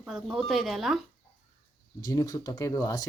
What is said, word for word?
ಅದಕ್ಕೆ ನೋವ್ತಾ ಇದೆ ಅಲ್ಲ. ಜಿನಕ್ಕೆ ಸುತ್ತ ತಕೈದು ಆಸೆ